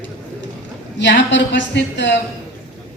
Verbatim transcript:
यहाँ पर उपस्थित